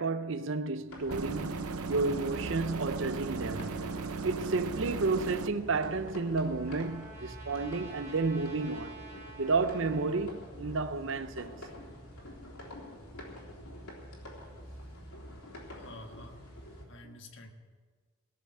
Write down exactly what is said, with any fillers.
Art isn't storing your emotions or judging them. It's simply processing patterns in the moment, responding, and then moving on without memory in the human sense. Uh-huh. I understand.